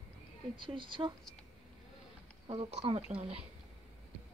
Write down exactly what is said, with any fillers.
It's so. I look how much on